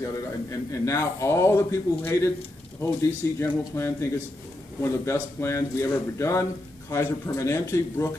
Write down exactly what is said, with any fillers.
And, and, and now all the people who hated the whole D C general plan think it's one of the best plans we have ever done. Kaiser Permanente, Brooke